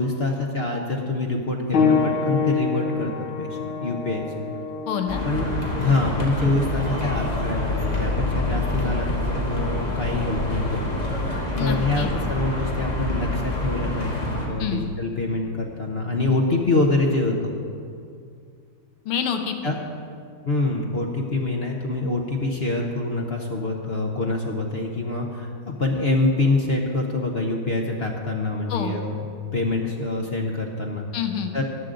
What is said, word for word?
चोवीस तासाच्या आत जर तुम्ही रिपोर्ट केलं तर पटकन ते रिव्हर्ट करतात पैसे यू-पी-आयचे. हो ना? पण हां, पण चोवीस तासाच्या आत करायला पाहिजे. त्यापेक्षा जास्त झालं तर काही होत नाही. तर ह्या नक्कीच. सर्व गोष्टी आपण लक्षात ठेवल्या पाहिजे हं. डिजिटल पेमेंट करताना आणि ओ-टी-पी वगैरे जे होतं मेन त्या ओ-टी-पी. हं, ओ-टी-पी मेन आहे. तुम्ही ओ-टी-पी शेअर करू नका सोबत अ, कोणासोबतही किंवा आपण एम-पिन सेट करतो बघा यू-पी-आयचं टाकताना म्हणजे हो. अ, पेमेंट्स अ, सेंड करताना. हं, हं. तर